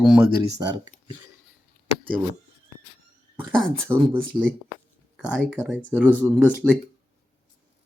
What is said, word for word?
मगरी सारखं ते बघ हात जाऊन बसले. काय करायचं रुसून बसले.